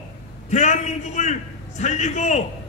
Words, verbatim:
대한민국을 살리고